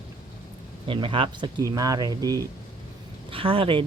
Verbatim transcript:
เห็นไหมครับสกีมาเรดี้ถ้าเร